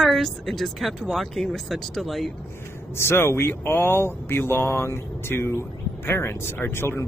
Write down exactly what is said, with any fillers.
and just kept walking with such delight. So we all belong to parents. Our children